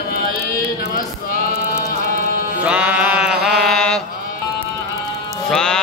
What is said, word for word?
नमः स्वाहा स्वाहा स्वाहा।